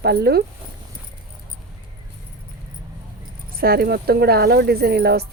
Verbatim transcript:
పళ్ళు శారీ మొత్తం కూడా ఆల్ ఓవర్ డిజైన్ ఇలా వస్తుంది.